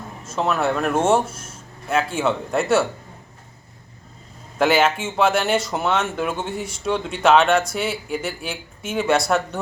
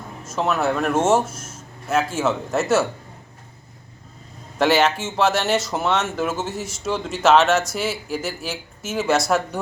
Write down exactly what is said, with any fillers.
সমান হবে, মানে রো একই হবে, তাই তো? তাহলে একই উপাদানে সমান দৈর্ঘ্য বিশিষ্ট দুটি তার আছে, এদের একটির ব্যাসার্ধ